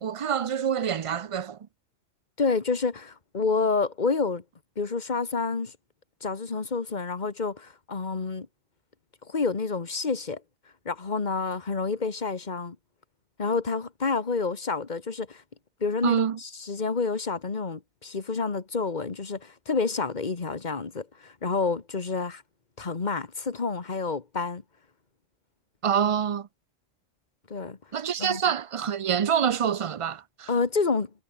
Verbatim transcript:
我看到就是会脸颊特别红。对，就是我我有，比如说刷酸、角质层受损，然后就嗯会有那种屑屑，然后呢很容易被晒伤，然后它它还会有小的，就是比如说那段嗯，时间会有小的那种皮肤上的皱纹，就是特别小的一条这样子，然后就是疼嘛、刺痛还有斑，哦，对。那这些算很严重的受损了吧？呃，这种